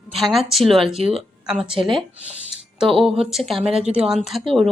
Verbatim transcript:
ঠ্যাঙাচ্ছিল আর কি আমার ছেলে। তো ও হচ্ছে ক্যামেরা যদি অন থাকে ওর